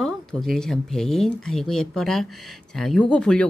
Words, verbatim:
독일 샴페인. 아이고 예뻐라. 자, 요거 보려고